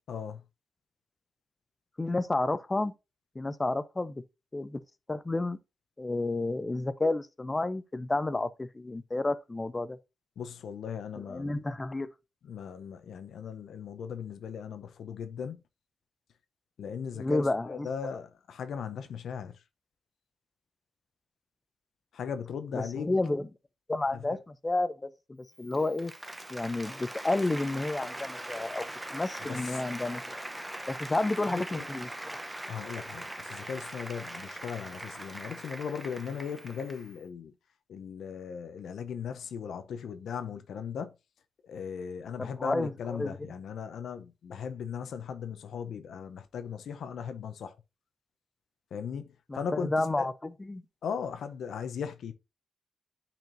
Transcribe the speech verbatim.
اه. في ناس أعرفها في ناس أعرفها بت- بتستخدم آه، الذكاء الاصطناعي في الدعم العاطفي. أنت إيه رأيك في الموضوع ده؟ بص والله انا بما إن ما, أنت خبير. ما, ما يعني انا الموضوع ده بالنسبه لي انا برفضه جدا، لان الذكاء ليه بقى؟ الاصطناعي إيه السبب؟ ده حاجه ما عندهاش مشاعر، حاجه بترد بس هي عليك. ب... هي ما عندهاش مشاعر، بس بس اللي هو إيه، يعني بتقلد إن هي عندها مشاعر أو بتمثل إن هي بس عندها مشاعر، بس ساعات بتقول حاجات ما فيش. هقول لك حاجه، بس الذكاء الاصطناعي ده بيشتغل على اساس ايه؟ انا قريت في الموضوع ده برضه، لان انا ليا في مجال ال ال ال العلاج النفسي والعاطفي والدعم والكلام ده. آه، انا طب بحب اعمل كويس، الكلام كويس ده، جدا. يعني انا انا بحب ان مثلا حد من صحابي يبقى محتاج نصيحه، انا احب انصحه، فاهمني؟ فانا محتاج كنت دعم سمعت، عاطفي. اه حد عايز يحكي،